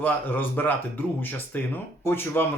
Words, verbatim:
розбирати другу частину. Хочу вам